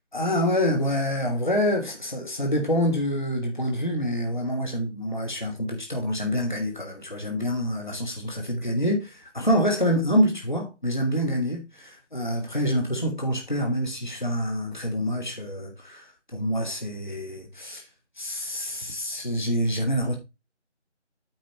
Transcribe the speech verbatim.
Ah ouais, ouais, en vrai, ça ça dépend du du point de vue, mais vraiment moi j'aime moi je suis un compétiteur donc j'aime bien gagner quand même, tu vois? J'aime bien, heu, la sensation que ça fait de gagner. Après on reste quand même humble, tu vois? Mais j'aime bien gagner. Heu, après j'ai l'impression que quand je perds, même si je fais un très bon match, heu, pour moi c'est c'est j'ai j'ai rien à re